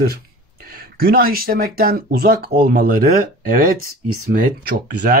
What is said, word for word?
Günah işlemekten uzak olmaları. Evet İsmet, çok güzel.